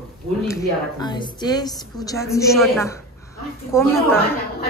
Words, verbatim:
А здесь, получается, еще одна комната.